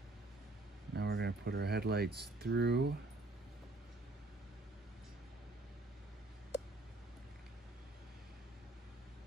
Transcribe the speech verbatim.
Now we're going to put our headlights through.